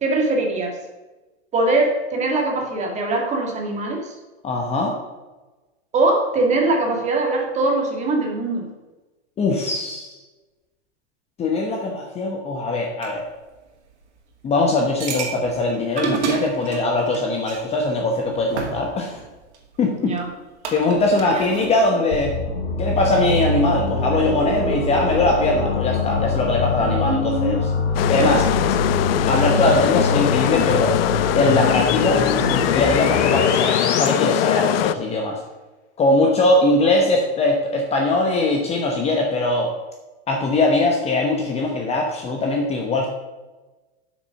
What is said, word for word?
¿Qué preferirías? ¿Poder tener la capacidad de hablar con los animales Ajá. o tener la capacidad de hablar todos los idiomas del mundo? Uf. Tener la capacidad. Oh, a ver, a ver. Vamos a ver, yo sé que te gusta pensar en dinero. Imagínate poder hablar con los animales. ¿Tú sabes el negocio que puedes montar? Ya. Te montas una clínica donde. ¿Qué le pasa a mi animal? Pues hablo yo con él, me dice, ah, me duele la pierna. Pues ya está, ya sé lo que le pasa al animal. Entonces, además, hablar todas las lenguas es increíble, pero en la práctica, no saber los idiomas. Como mucho inglés, español y chino si quieres, pero a tu día a día es que hay muchos idiomas que da absolutamente igual.